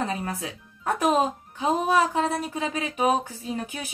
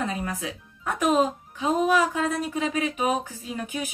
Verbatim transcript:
なります。あと、顔は体に比べると薬の吸収